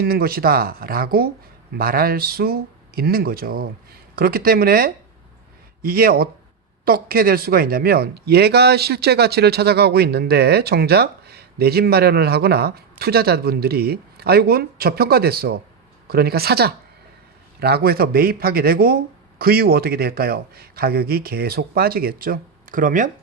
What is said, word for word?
있는 것이다 라고 말할 수 있는 거죠. 그렇기 때문에 이게 어떻게 될 수가 있냐면, 얘가 실제 가치를 찾아가고 있는데 정작 내 집 마련을 하거나 투자자분들이 아 이건 저평가됐어, 그러니까 사자 라고 해서 매입하게 되고, 그 이후 어떻게 될까요? 가격이 계속 빠지겠죠. 그러면